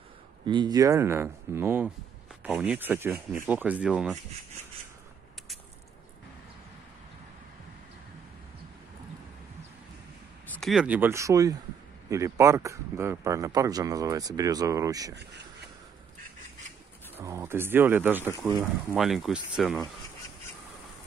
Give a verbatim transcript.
Не идеально, но вполне, кстати, неплохо сделано. Сквер небольшой, или парк, да, правильно, парк же называется, Березовая роща. Вот, и сделали даже такую маленькую сцену